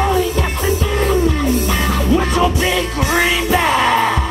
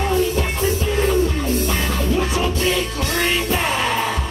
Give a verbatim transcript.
With your big green bag.